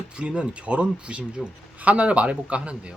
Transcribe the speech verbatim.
둘이는 결혼 부심 중 하나를 말해볼까 하는데요.